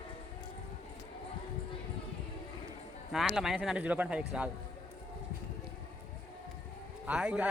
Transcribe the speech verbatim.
నా దాంట్లో మైనస్ ఏంటంటే జీరో పాయింట్ ఫైవ్ ఎక్స్ రాదు.